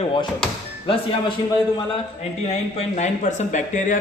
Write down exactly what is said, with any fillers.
Wash होतं. Plus या मशीनमध्ये तुम्हाला ninety nine point nine percent bacteria